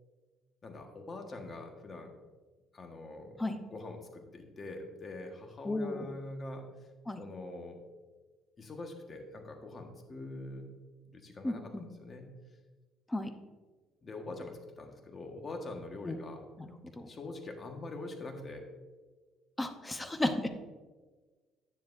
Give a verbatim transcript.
なんだ、おばあちゃんが普段、あの、はい。ご飯を作っていて、で、母親おお。がそはい。の、忙しくて、なんかご飯作る時間がなかったんでうんうん。すよね。はい。で、おばあちゃんが作ってたんですけど、おばあちゃんの料理お、がなるほど。正直あんまり美味しくなくて。あ、そうなんで